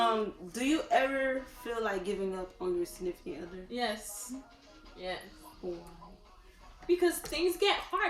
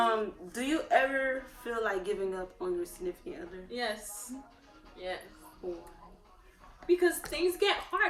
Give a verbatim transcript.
Um, do you ever feel like giving up on your significant other? Yes. Yes. Why? Because things get hard.